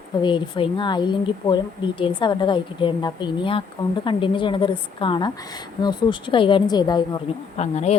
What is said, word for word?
അപ്പോൾ വെരിഫൈങ് ആയില്ലെങ്കിൽ പോലും ഡീറ്റെയിൽസ് അവരുടെ കൈ കിട്ടിയിട്ടുണ്ട്. അപ്പോൾ ഇനി ആ അക്കൗണ്ട് കണ്ടിന്യൂ ചെയ്യണത് റിസ്ക് ആണ്, സൂക്ഷിച്ച് കൈകാര്യം ചെയ്താൽ എന്ന് പറഞ്ഞു. അപ്പോൾ അങ്ങനെ